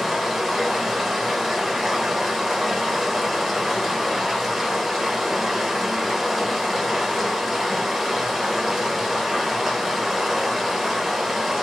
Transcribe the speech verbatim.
(no speech)